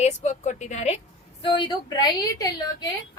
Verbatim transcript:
Lace work ಕೊಟ್ಟಿದ್ದಾರೆ. So ಇದು bright ಎಲ್ಲೋಗೆ